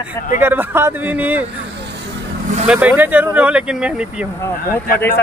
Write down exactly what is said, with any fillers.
एक बात भी नहीं, मैं बैठे जरूर हूँ लेकिन मैं नहीं पी हूँ। बहुत मजा